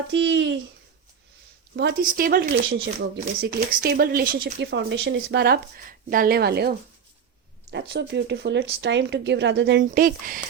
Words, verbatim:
बहुत ही बहुत ही stable relationship होगी। बेसिकली एक स्टेबल रिलेशनशिप की फाउंडेशन इस बार आप डालने वाले हो। That's so beautiful. It's time to give rather than take.